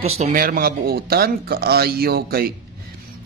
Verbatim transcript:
Customer mga buutan, kaayo kay